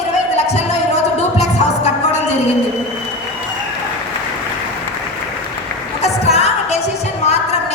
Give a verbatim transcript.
ఇరవై ఐదు లక్షల్లో ఈరోజు డూప్లెక్స్ హౌస్ కట్టుకోవడం జరిగింది. ఒక స్ట్రాంగ్ డెసిషన్ మాత్రం